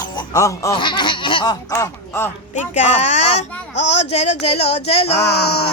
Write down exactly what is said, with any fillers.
Oh, oh. Oh, oh, oh. Ika. Oo, Jello, Jello, Jello.